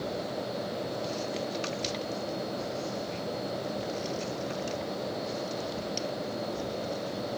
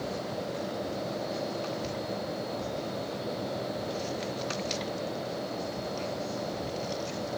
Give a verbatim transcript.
(no speech)